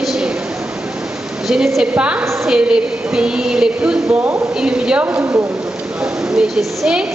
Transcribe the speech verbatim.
Je ne sais pas, c'est le pays le plus bon et le meilleur du monde. Mais je sais